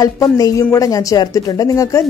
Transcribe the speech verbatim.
അല്പം നെയ്യും കൂടെ ഞാൻ ചേർത്തിട്ടുണ്ട്. നിങ്ങൾക്ക്